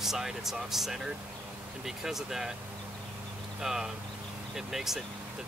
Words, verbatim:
side, it's off-centered, and because of that, uh, it makes it the